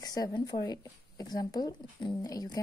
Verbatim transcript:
seven, for example, you can